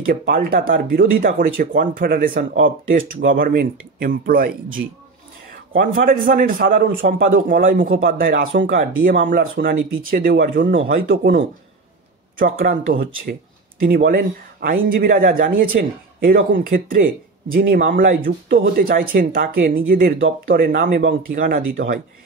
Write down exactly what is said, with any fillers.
কে পাল্টা তার বিরোধিতা করেছে কনফেডারেশন অফ টেস্ট গভর্নমেন্ট এমপ্লয়িজি। কনফেডারেশনের সাধারণ সম্পাদক মলয় মুখোপাধ্যায়ের আশঙ্কা, ডিএ মামলার শুনানি পিছিয়ে দেওয়ার জন্য হয়তো কোনো চক্রান্ত হচ্ছে। তিনি বলেন, আইনজীবীরা যা জানিয়েছেন, এই রকম ক্ষেত্রে যিনি মামলায় যুক্ত হতে চাইছেন তাকে নিজেদের দপ্তরের নাম এবং ঠিকানা দিতে হয়।